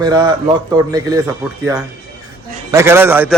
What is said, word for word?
मेरा लॉक तोड़ने के लिए सपोर्ट किया है। मैं कह रहा था